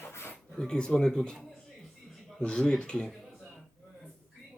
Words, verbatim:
Якісь вони тут жидкі.